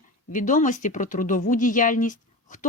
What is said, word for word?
відомості про трудову діяльність,